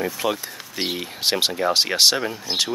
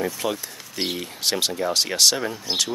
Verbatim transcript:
We plugged the Samsung Galaxy S seven into